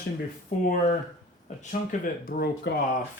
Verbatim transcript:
before a chunk of it broke off.